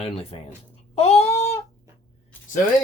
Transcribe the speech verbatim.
OnlyFans. Oh! So anyway.